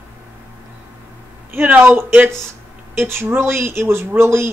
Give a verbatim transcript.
you know, it's it's really, it was really